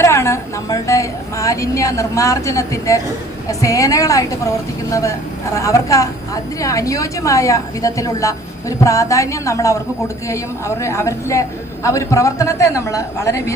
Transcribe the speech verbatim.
ാണ് നമ്മളുടെ മാലിന്യ നിർമ്മാർജ്ജനത്തിൻ്റെ സേനകളായിട്ട് പ്രവർത്തിക്കുന്നത്. അവർക്ക് അതിന് അനുയോജ്യമായ വിധത്തിലുള്ള ഒരു പ്രാധാന്യം നമ്മൾ അവർക്ക് കൊടുക്കുകയും അവർ അവരിലെ ആ ഒരു പ്രവർത്തനത്തെ നമ്മൾ വളരെ